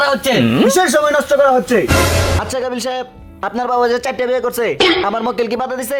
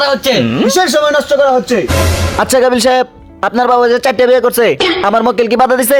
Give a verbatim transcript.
হচ্ছে কিসের সময় নষ্ট করা হচ্ছে? আচ্ছা কাবিল সাহেব, আপনার বাবা যে চারটে বিয়ে করছে, আমার মক্কেল কি বাধা দিছে?